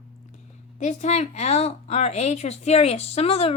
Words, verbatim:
This time L R H was furious. Some of the